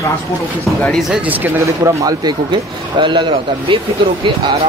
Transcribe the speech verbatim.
Transport office की गाड़ी से, जिसके अंदर पूरा माल पैक होके लग रहा होता है। बेफिक्र होके आराम